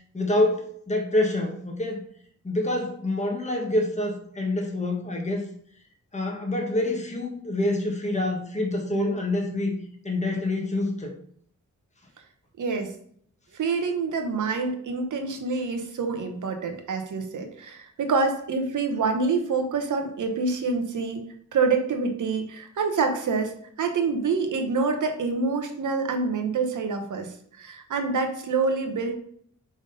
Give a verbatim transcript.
without that pressure. Okay, because modern life gives us endless work, I guess, uh, but very few ways to feed us feed the soul unless we intentionally choose to. Yes, feeding the mind intentionally is so important, as you said, because if we only focus on efficiency, productivity, and success, I think we ignore the emotional and mental side of us, and that slowly build